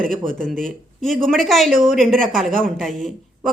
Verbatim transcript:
తొలగిపోతుంది. ఈ గుమ్మడికాయలు రెండు రకాలుగా ఉంటాయి.